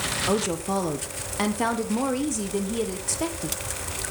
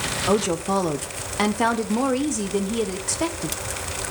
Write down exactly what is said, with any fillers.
Ojo followed and found it more easy than he had expected.